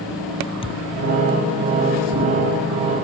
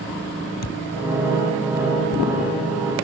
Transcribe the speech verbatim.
(no speech)